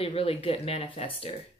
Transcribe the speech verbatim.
really good manifester.